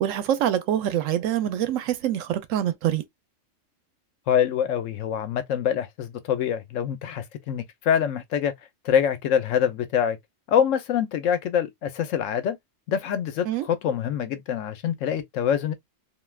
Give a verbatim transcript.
والحفاظ على جوهر العادة من غير ما أحس إني خرجت عن الطريق. حلو أوي، هو عامةً بقى الإحساس ده طبيعي، لو أنتِ حسيتِ إنِّك فعلًا محتاجة تراجعي كده الهدف بتاعِك، أو مثلًا ترجعي كده لأساس العادة، ده في حد ذاته إمم. خطوة مهمة جدًا علشان تلاقي التوازن